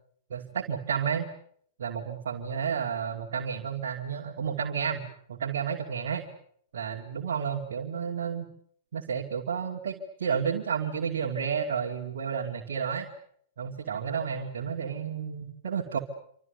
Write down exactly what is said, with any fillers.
Rồi stack một trăm ấy là một phần như thế là một trăm ngàn không ta nhớ, cũng một trăm gram, một trăm gram mấy chục ngàn ấy là đúng ngon luôn, kiểu nó nó nó sẽ kiểu có cái chế độ đứng trong kiểu medium rare rồi well done này kia đó ấy, ông sẽ chọn cái đó ăn kiểu nó sẽ nó rất là cực.